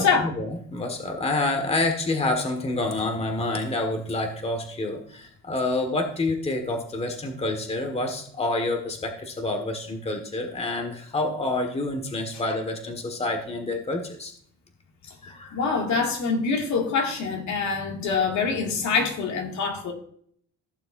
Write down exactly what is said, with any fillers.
Yeah. What's up? I, ha- I actually have something on, on my mind I would like to ask you. Uh, what do you take of the Western culture? What are your perspectives about Western culture? And how are you influenced by the Western society and their cultures? Wow, that's one beautiful question and uh, very insightful and thoughtful.